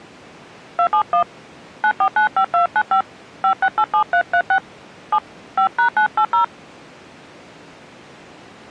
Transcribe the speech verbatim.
(no speech)